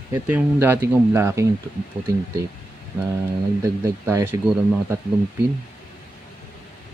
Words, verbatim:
Ito yung dati kong blocking puting tape na nagdagdag tayo siguro mga tatlong pin.